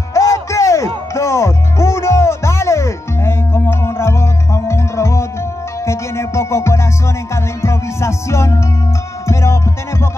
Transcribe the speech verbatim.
En tres, dos, uno, dale. Hey, como un robot, como un robot que tiene poco corazón en cada improvisación, pero tiene poca